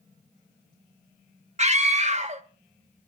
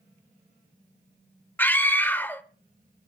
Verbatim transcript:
(no speech)